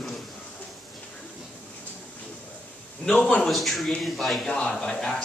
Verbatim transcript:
No one was created by God by accident.